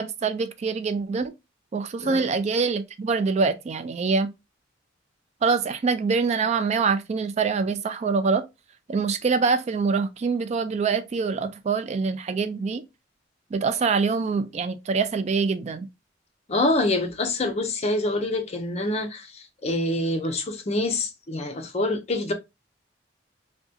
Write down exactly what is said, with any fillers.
سلبي كتير جدا، وخصوصا مم. الأجيال اللي بتكبر دلوقتي. يعني هي خلاص احنا كبرنا نوعا ما وعارفين الفرق ما بين الصح والغلط. المشكلة بقى في المراهقين بتوع دلوقتي والأطفال، اللي الحاجات دي بتأثر عليهم يعني بطريقة سلبية جدا. اه، هي بتأثر. بصي، عايزة اقول لك ان انا آه بشوف ناس، يعني اطفال تفضل